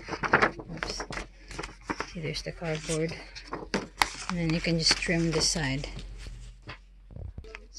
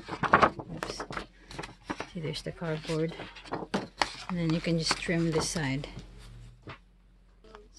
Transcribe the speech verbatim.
Oops. See, there's the cardboard. And then you can just trim this side.